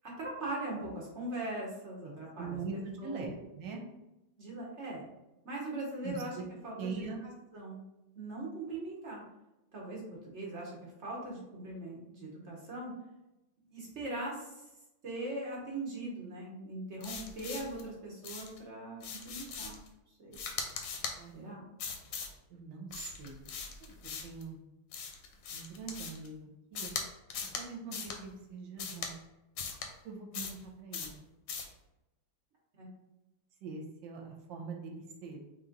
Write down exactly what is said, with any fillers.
Atrapalha um pouco as conversas, Tem atrapalha as medo de pessoas. leve, né. De le é, mas o brasileiro acha que é falta de educação, não cumprimentar. Talvez o português acha que é falta de cumprimen de educação, esperar ser atendido, né, interromper as outras pessoas pra cumprimentar, não sei. Será? Eu não sei, eu tenho um grande amigo aqui, até me encontrei esses dias lá, eu vou perguntar pra ele. É. Se esse é a forma dele ser.